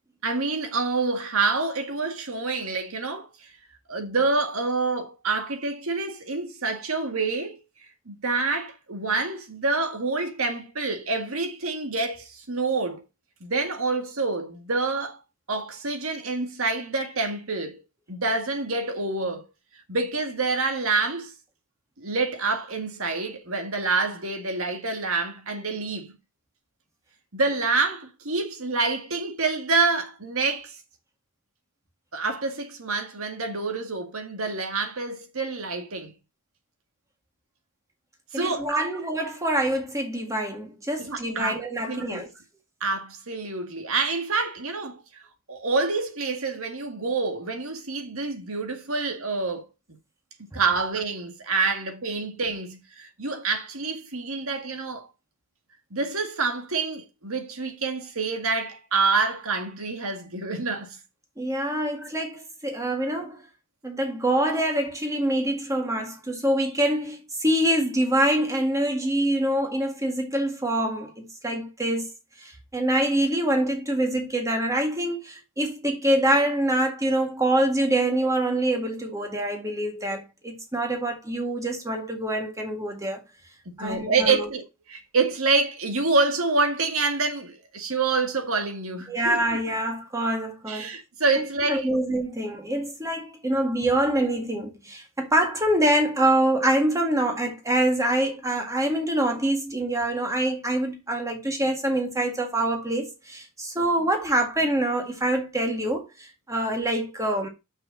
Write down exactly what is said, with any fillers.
I mean, uh, how it was showing, like, you know, uh, the uh, architecture is in such a way that once the whole temple, everything gets snowed, then also the oxygen inside the temple doesn't get over, because there are lamps lit up inside. When the last day they light a lamp and they leave, the lamp keeps lighting till the next, after six months when the door is open, the lamp is still lighting. It is So one word for, I would say, divine. Just yeah, divine and nothing absolutely, else. absolutely. And in fact, you know, all these places, when you go, when you see these beautiful uh, carvings and paintings, you actually feel that, you know, this is something which we can say that our country has given us. Yeah, it's like uh, you know the God have actually made it from us to so we can see His divine energy, you know, in a physical form. It's like this, and I really wanted to visit Kedarnath. I think if the Kedarnath, you know, calls you, then you are only able to go there. I believe that it's not about you just want to go and can go there. No, And it, uh, it's it's like you also wanting, and then Shiva also calling you. yeah, yeah, of course, of course. So It's it's an like, amazing thing. It's like, you know, beyond anything. Apart from then, uh, I'm from North, as I uh, I am into Northeast India. You know, I I would uh, like to share some insights of our place. So what happened now? If I would tell you, uh, like. Um,